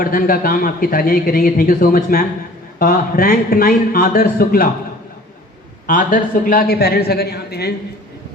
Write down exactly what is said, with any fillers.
वर्धन का काम आपकी तालियां ही करेंगे। Thank you so much ma'am. Rank nine आदर्श शुक्ला, आदर्श शुक्ला के पेरेंट्स अगर यहाँ पे हैं